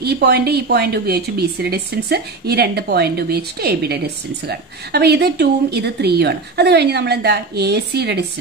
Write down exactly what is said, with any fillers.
ഈ പോയിന്റ് ഈ പോയിന്റ് ഉപയോഗിച്ച് ബി സിയുടെ ഡിസ്റ്റൻസ്, ഈ രണ്ട് പോയിന്റ് ഉപയോഗിച്ചിട്ട് എ ബിയുടെ ഡിസ്റ്റൻസ് കാണും. അപ്പൊ ഇത് ടൂവും ഇത് ത്രീയും ആണ്. അത് കഴിഞ്ഞ് നമ്മൾ എന്താ എ സിയുടെ ഡിസ്റ്റൻസ്